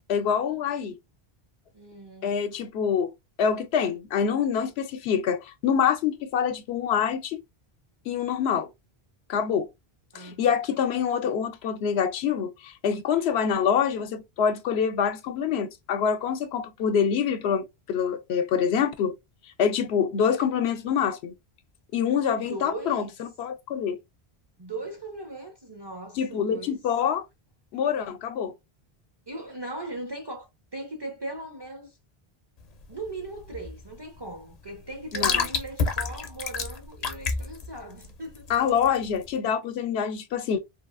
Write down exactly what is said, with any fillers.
É igual aí. Hum. É tipo, é o que tem. Aí não, não especifica. No máximo que fala é tipo um light e um normal. Acabou. Hum. E aqui também um outro, um outro ponto negativo é que quando você vai na loja, você pode escolher vários complementos. Agora, quando você compra por delivery, pelo, pelo, é, por exemplo, é tipo dois complementos no máximo. E um já vem e tá pronto, você não pode escolher. Dois complementos? Nossa. Tipo, leite em pó, morango, acabou. Eu, não, gente, não tem como. Tem que ter pelo menos, no mínimo, três. Não tem como. Porque tem que ter leite em pó, morango e leite condensado. A loja te dá a oportunidade de, tipo assim,